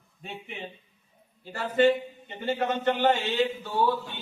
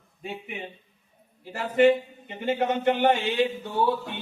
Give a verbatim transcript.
देखते हैं। इधर से कितने कदम चल रहा है, एक दो तीन